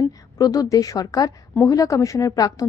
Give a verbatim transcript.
প্রদ্যুৎ দে সরকার, মহিলা কমিশনের প্রাক্তন